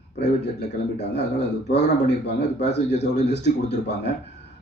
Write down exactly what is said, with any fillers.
Private ஜெட்டில் கிளம்பிட்டாங்க. அதனால் அது ப்ரோக்ராம் பண்ணியிருப்பாங்க, அது பேசஞ்சர்ஸோட லிஸ்ட்டு கொடுத்துருப்பாங்க.